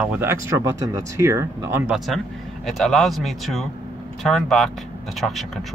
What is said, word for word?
With the extra button that's here, the on button, it allows me to turn back the traction control.